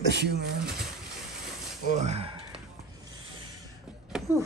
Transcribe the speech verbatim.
the shoe, man. Oh. Whew.